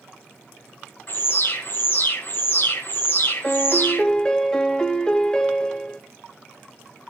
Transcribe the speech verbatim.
(no speech)